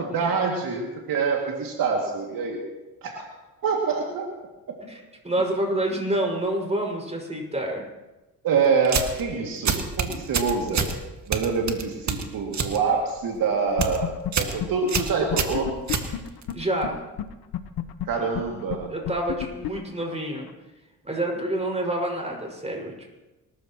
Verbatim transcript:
Faculdade, porque fiz estágio, e aí? Tipo, nossa faculdade, não, não vamos te aceitar. É, que isso? Como você ousa? Mas eu lembro disso, assim, tipo, o ápice da... Tu, tu já reprovou? Já. Caramba. Eu tava, tipo, muito novinho. Mas era porque eu não levava nada, sério, tipo.